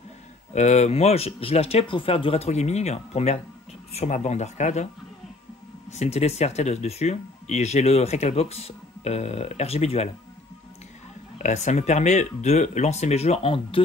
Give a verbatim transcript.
Euh, moi, je, je l'ai acheté pour faire du rétro gaming, pour mettre sur ma bande d'arcade. C'est une télé C R T de, dessus. Et j'ai le Recalbox euh, R G B Dual. Euh, ça me permet de lancer mes jeux en deux